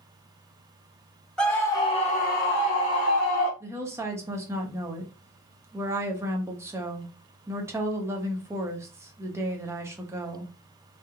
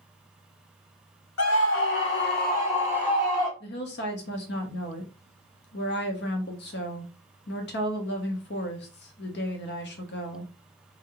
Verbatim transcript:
The hillsides must not know it, where I have rambled so, nor tell the loving forests the day that I shall go.